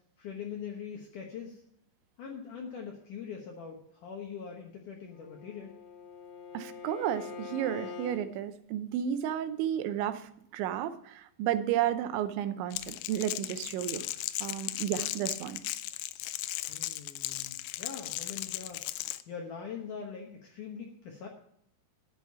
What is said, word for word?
preliminary sketches. I'm, I'm kind of curious about how you are interpreting the material. Of course, here, here it is. These are the rough draft, but they are the outline concept. Let me just show you. Um, yeah, this one. Hmm. Yeah, I mean, yeah, your lines are like extremely precise,